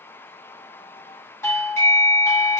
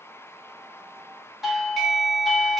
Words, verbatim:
(no speech)